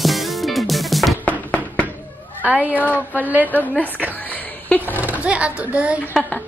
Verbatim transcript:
Ayo, palit og nas ko. Say ato day.